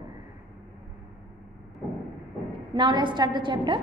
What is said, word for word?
Now let's start the chapter.